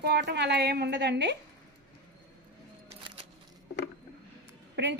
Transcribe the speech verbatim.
పోవటం అలా ఏమి ఉండదండి. ప్రింట్